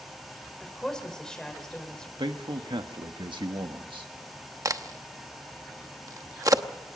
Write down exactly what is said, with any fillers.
Of course Missus Shadd is doing this. Faithful Catholic as he was.